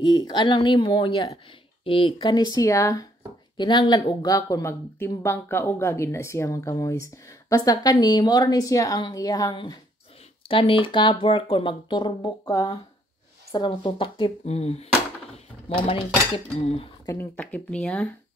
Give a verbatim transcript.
I anang nimo nya e kani siya kinahanglan uga kon magtimbang ka uga gina siya man kamoys. Basta kani mo ni siya ang iyang kani cover kon magturbo ka sa to takip. Mm. Mo maning takip, mm. kaning takip niya.